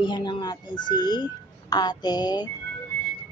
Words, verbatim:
Sabihan na natin si ate